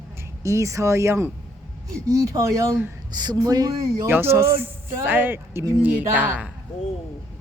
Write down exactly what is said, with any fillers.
이서영 이서영 스물여섯 살입니다. 오.